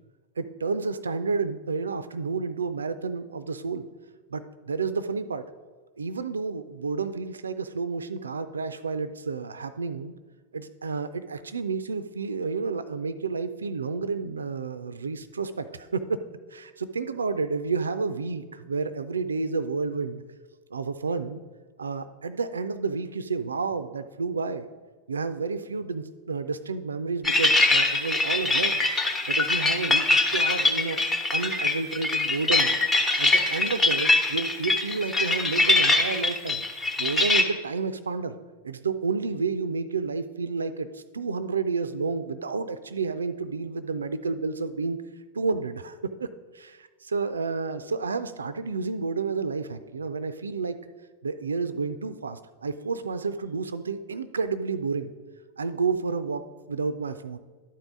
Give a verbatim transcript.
It turns a standard, uh, you know, afternoon into a marathon of the soul. But there is the funny part. Even though boredom feels like a slow motion car crash while it's uh, happening, it's uh, it actually makes you feel, uh, you know, li- make your life feel longer in uh, retrospect. So think about it. If you have a week where every day is a whirlwind of a fun, uh, at the end of the week you say, "Wow, that flew by." You have very few dis- uh, distinct memories because uh, it was all blur. But if you have a week of pure, you know, unadulterated boredom, at the end of it, you, you feel like you have lived an entire lifetime. Boredom is a time expander. It's the only way you make your life feel like it's two hundred years long without actually having to deal with the medical bills of being two hundred. So, uh, so I have started using boredom as a life hack. You know, when I feel like the year is going too fast, I force myself to do something incredibly boring. I'll go for a walk without my phone.